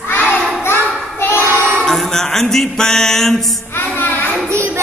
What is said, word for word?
I have got pants. أنا عندي pants.